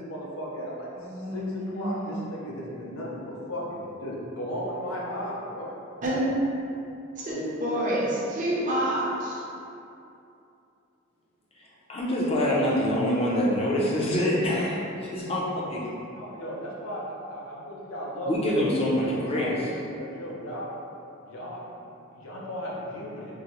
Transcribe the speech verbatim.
motherfucker at like six o'clock. This nigga has been nothing but fucking just blowing my high, bro. Listen, boy, it's too much. I'm just glad I'm not the only one that notices it. Cause I'm like, yo, yo, that's why I, I, I really got love. We give him so much grace. Yo, y'all, y'all, y'all know how to deal with him.